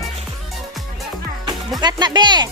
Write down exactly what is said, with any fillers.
Bukat nak be.